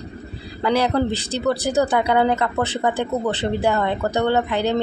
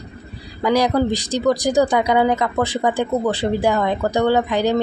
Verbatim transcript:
মানে এখন বৃষ্টি পড়ছে তো তার কারণে কাপড় শুকাতে খুব অসুবিধা হয়। কতগুলো ভাইরে